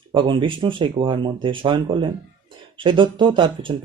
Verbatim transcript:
ভগবান বিষ্ণু সেই গুহার মধ্যে শয়ন করলেন। সেই দৈত্য তার পিছন